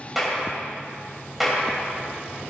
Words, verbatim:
(no speech)